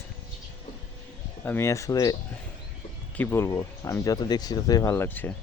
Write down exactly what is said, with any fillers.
আমি আসলে কি বলবো, আমি যত দেখছি ততই ভালো লাগছে।